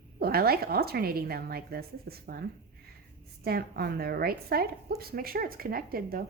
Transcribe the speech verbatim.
Ooh, I like alternating them like this. This is fun. Stamp on the right side. Oops, make sure it's connected though.